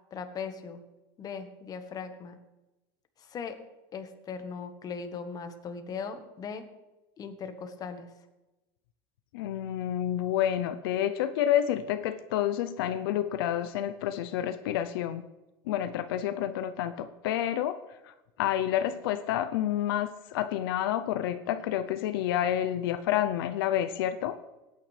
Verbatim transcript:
trapecio. B. Diafragma. C. Esternocleidomastoideo. D. Intercostales. Mm, bueno, de hecho quiero decirte que todos están involucrados en el proceso de respiración. Bueno, el trapecio de pronto no tanto, pero ahí la respuesta más atinada o correcta creo que sería el diafragma, es la B, ¿cierto?